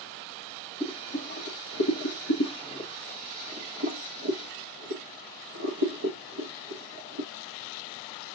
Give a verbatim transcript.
(no speech)